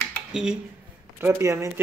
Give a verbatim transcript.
y rápidamente